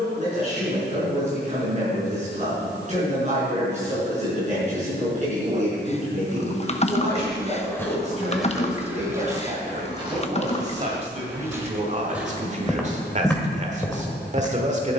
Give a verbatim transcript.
Let a shoemaker who has become a member of this club turn the library sofas into benches and go pegging away with his knitting, so I should like clothes to match What's happening? What was the sight that greeted your eyes, Confucius? Asked Cassius. Rest of us get